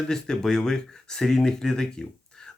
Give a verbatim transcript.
бойових серійних літаків.